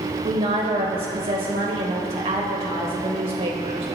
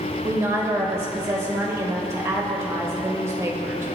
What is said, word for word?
We neither of us possess money enough to advertise in the newspapers